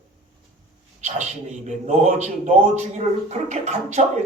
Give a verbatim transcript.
자신의 입에 넣어주, 넣어주기를 그렇게 간청해